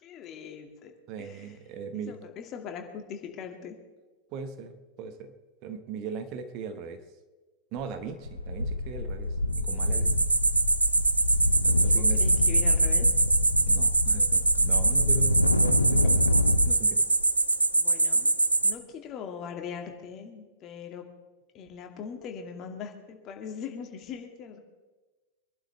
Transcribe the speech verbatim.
¿Qué dices? Sí, eh, Eso, Mi- pa- eso para justificarte. puede ser, puede ser. Pero Miguel Ángel escribía al revés. No, Da Vinci. Da Vinci escribía al revés y con mala letra. ¿Y Así que vos querés no, escribir al revés? no, no, no, pero con letra mala. Así no se entiende. Bueno, no quiero bardearte, pero el apunte que me mandaste parece que escribiste al revés.